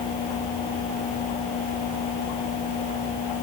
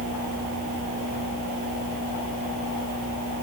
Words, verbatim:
(no speech)